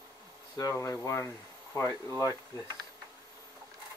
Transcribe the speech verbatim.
It's the only one quite like this.